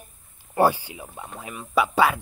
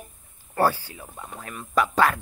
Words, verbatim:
Hoy sí los vamos a empapar.